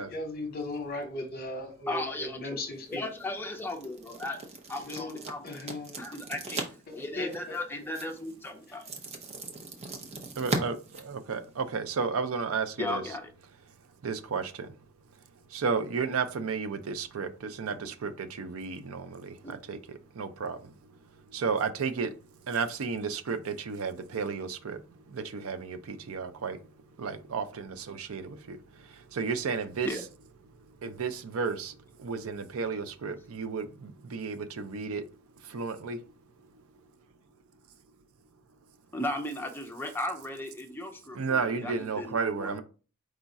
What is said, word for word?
Yeah, leave the loan right with uh. With, oh, yo, with M sixteen. It's all good, bro. I, I've been on the confidence. I can't. It ain't nothing else. Ain't nothing else we can talk about. Okay. Okay. So I was going to ask you Y'all this. Got it. This question. So you're not familiar with this script. This is not the script that you read normally. I take it. No problem. So I take it, and I've seen the script that you have, the paleo script that you have in your P T R, quite like often associated with you. So you're saying if this, yeah. if this verse was in the paleo script, you would be able to read it fluently? No, I mean I just read. I read it in your script. No, you didn't know quite where I'm.